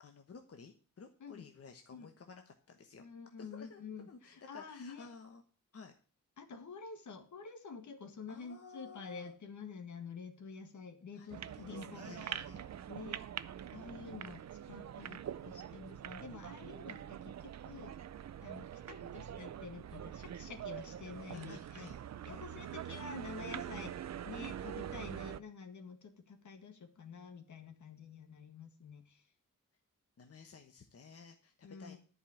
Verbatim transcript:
あのブロッコリーブロッコリーぐらいしか思い浮かばなかったんですよ。だからはい。あとほうれん草、ほうれん草も結構その辺スーパーで売ってますよね。あの冷凍野菜、冷凍品とかね、ああいうのを使ったりしてます。でもああいうのって結局あのピタッとして売ってるからシャキシャキはしてないので、やっぱそういう時は生野菜ね食べたいな、なんかでもちょっと高いどうしようかなみたいな感じにはなりますね。生野菜ですね。食べたい。